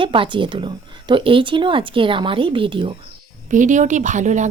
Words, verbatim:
বাঁচিয়ে তুলুন। তো এই ছিল আজকের আমার এই ভিডিও ভিডিওটি ভালো লাগে